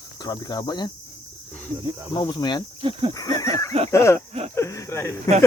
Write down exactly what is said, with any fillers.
Grabe ka ba yan? Maubos mo yan? Try.